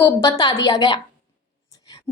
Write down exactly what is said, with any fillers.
को बता दिया गया।